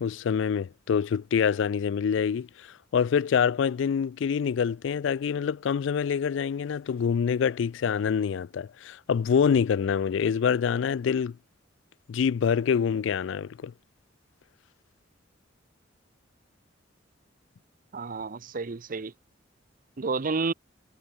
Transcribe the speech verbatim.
उस समय में तो छुट्टी आसानी से मिल जाएगी। और फिर चार पांच दिन के लिए निकलते हैं, ताकि मतलब कम समय लेकर जाएंगे ना तो घूमने का ठीक से आनंद नहीं आता है। अब वो नहीं करना है मुझे, इस बार जाना है दिल जी भर के घूम के आना है बिल्कुल। हाँ, सही सही। दो दिन